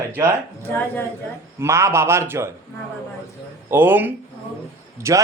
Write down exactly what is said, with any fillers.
জয়, মা বাবার জয়, ওম জয়।